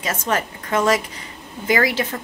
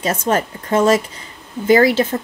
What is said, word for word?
Guess what? Acrylic, very difficult.